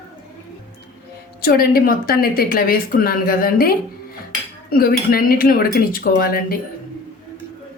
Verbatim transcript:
చూడండి మొత్తాన్ని అయితే ఇట్లా వేసుకున్నాను కదండి. ఇంకో వీటిని అన్నిటిని ఉడకనిచ్చుకోవాలండి.